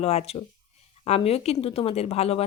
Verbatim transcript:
ভালো আছো। আমিও কিন্তু তোমাদের ভালোবাসা